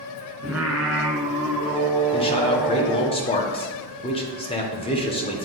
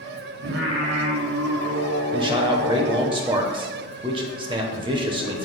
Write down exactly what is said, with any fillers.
And shot out great long sparks, which snapped viciously